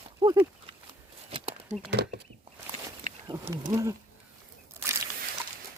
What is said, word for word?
โอ้โห